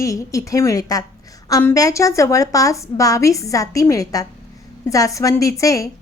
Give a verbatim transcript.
इथे मिळतात. आंब्याच्या जवळपास बावीस जाती मिळतात. जास्वंदीचे